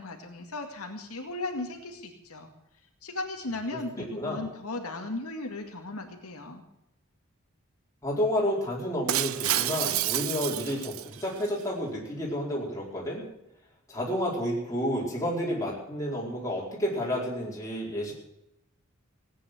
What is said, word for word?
과정에서 잠시 혼란이 생길 수 있죠. 시간이 그럴 지나면 수도 대부분 있구나. 더 나은 효율을 경험하게 돼요. 자동화로 단순 업무는 줄지만 오히려 일이 더 복잡해졌다고 느끼기도 한다고 들었거든? 자동화 도입 후 직원들이 맡는 업무가 어떻게 달라지는지 예시